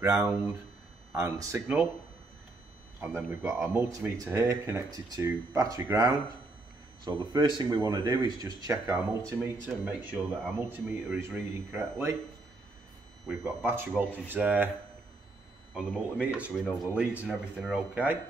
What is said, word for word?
ground and signal. And then we've got our multimeter here connected to battery ground. So the first thing we want to do is just check our multimeter and make sure that our multimeter is reading correctly. We've got battery voltage there on the multimeter, so we know the leads and everything are okay.